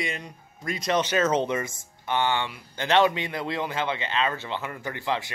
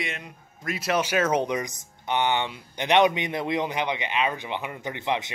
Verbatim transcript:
retail shareholders, um, and that would mean that we only have like an average of one hundred thirty-five shares.